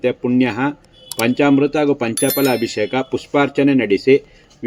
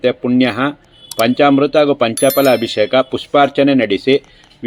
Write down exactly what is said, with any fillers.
ಪುಣ್ಯ ಪಂಚಾಮೃತ ಹಾಗೂ ಪಂಚಫಲ ಅಭಿಷೇಕ ಪುಷ್ಪಾರ್ಚನೆ ನಡೆಸಿ